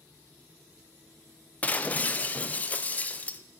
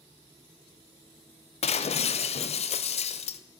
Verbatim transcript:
(no speech)